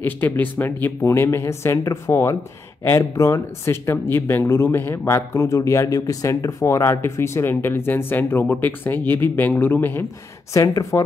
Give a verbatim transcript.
Establishment ये पुणे में है, सेंटर फॉर एयरबॉर्न सिस्टम ये बेंगलुरु में है। बात करूं जो डीआरडीओ की centre for artificial intelligence and robotics है ये भी बेंगलुरु में है। Centre for